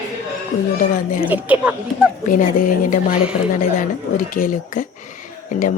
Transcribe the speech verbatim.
കുഞ്ഞൂടെ വന്നതാണ്. പിന്നെ അത് കഴിഞ്ഞ് എൻ്റെ മാളിപ്പുറം നട ഇതാണ് ഒരിക്കലൊക്കെ എൻ്റെ